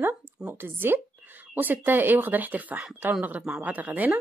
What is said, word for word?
ونقطه زيت وسبتها ايه واخده ريحه الفحم. تعالوا نغرف مع بعض غدانا.